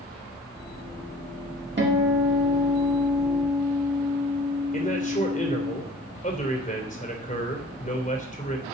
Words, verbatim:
In that short interval, other events had occurred no less terrific.